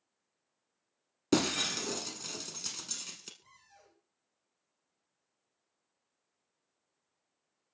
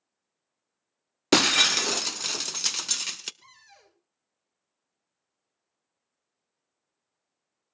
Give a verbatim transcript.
(no speech)